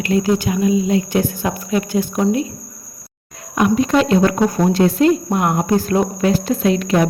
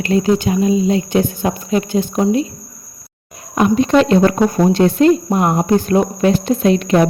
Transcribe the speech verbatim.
అట్లయితే channel like చేసి subscribe చేసుకోండి. అంబిక ఎవరికో ఫోన్ చేసి మా ఆఫీస్లో వెస్ట్ సైడ్ క్యాబ్